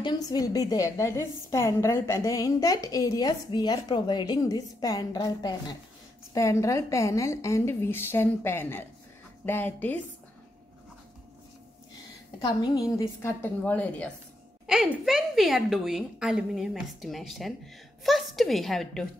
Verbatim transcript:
items will be there, that is spandrel panel. In that areas we are providing this spandrel panel, spandrel panel and vision panel, that is coming in this curtain wall areas. And when we are doing aluminum estimation, first we have to